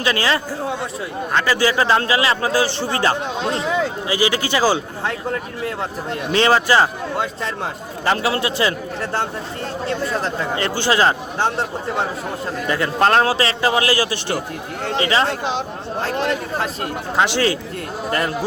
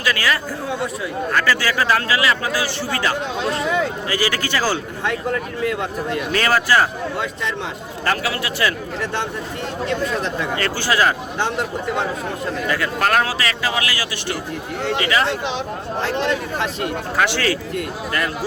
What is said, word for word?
জানি হ্যাঁ অবশ্যই হাটে দুই একটা দাম জানলে আপনাদের সুবিধা। এই যে এটা কি ছাগল? হাই কোয়ালিটির মেয়ে বাচ্চা ভাইয়া। মেয়ে বাচ্চা বয়স চার মাস। দাম কেমন চাচ্ছেন? এটা দাম চাচ্ছি একুশ হাজার টাকা। একুশ হাজার দাম দর করতে পারবে, সমস্যা নেই। দেখেন পালার মতো একটা পারলেই যথেষ্ট। এটা হাই কোয়ালিটির খাসি। খাসি জি।